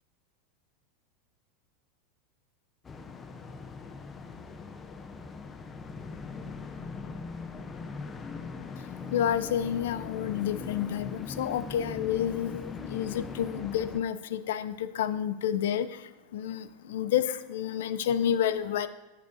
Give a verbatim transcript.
You are saying about different type of, so okay, I will use it to get my free time to come to there. Mm, this mention me well well